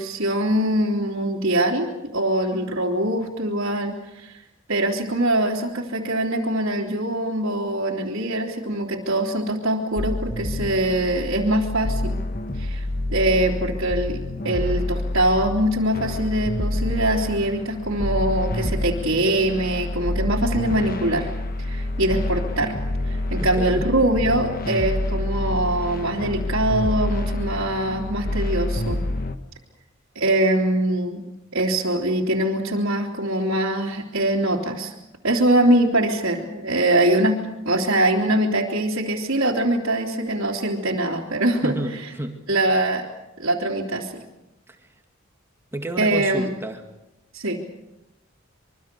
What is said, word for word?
versión mundial o el robusto igual, pero así como esos cafés que venden como en el Jumbo o en el Líder, así como que todos son tostados oscuros porque se, es más fácil, eh, porque el, el tostado es mucho más fácil de producir, así evitas como que se te queme, como que es más fácil de manipular y de exportar. En cambio el rubio es como más delicado, mucho más, más tedioso. Em, eso, y tiene mucho más, como más eh, notas. Eso es a mi parecer. Eh, hay una, o sea, hay una mitad que dice que sí, la otra mitad dice que no siente nada, pero la, la otra mitad sí. Me queda una Em, consulta. sí.